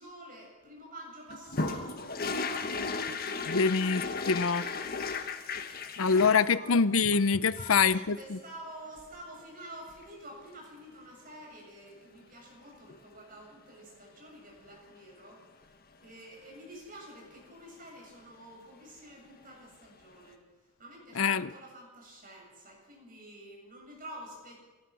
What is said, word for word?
Primo maggio passato. Benissimo. Allora che combini? Che fai in Niente, questo? stavo, stavo fino- ho finito, ho appena finito una serie che mi piace molto perché ho guardato tutte le stagioni, che è Black Mirror, e, e mi dispiace perché come serie sono pochissime puntate a stagione. A me piace Eh, molto la fantascienza e quindi non ne trovo spesso.